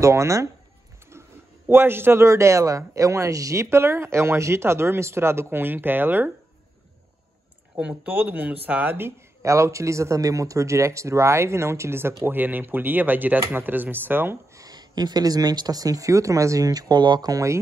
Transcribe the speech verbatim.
dona. O agitador dela é um agipeller, é um agitador misturado com impeller. Como todo mundo sabe, ela utiliza também motor direct drive, não utiliza correia nem polia, vai direto na transmissão. Infelizmente tá sem filtro, mas a gente coloca um aí.